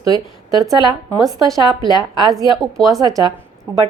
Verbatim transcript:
तर चला मस्त अशा आपल्या आज या उपवासाच्या बट